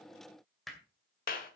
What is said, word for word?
(no speech)